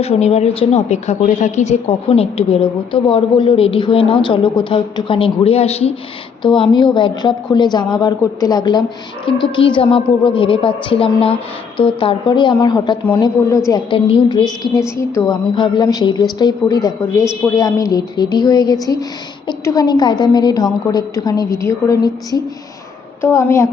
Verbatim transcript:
শনিবারের জন্য অপেক্ষা করে থাকি যে কখন একটু বেরোবো। তো বর বললো রেডি হয়ে নাও, চলো কোথাও একটুখানি ঘুরে আসি। তো আমিও ওয়ার্ড্রপ খুলে জামা বার করতে লাগলাম, কিন্তু কি জামা পরবো ভেবে পাচ্ছিলাম না। তো তারপরে আমার হঠাৎ মনে পড়লো যে একটা নিউ ড্রেস কিনেছি, তো আমি ভাবলাম সেই ড্রেসটাই পরি। দেখো ড্রেস পরে আমি রেডি হয়ে গেছি, একটুখানি কায়দা মেরে ঢং করে একটুখানি ভিডিও করে নিচ্ছি। তো আমি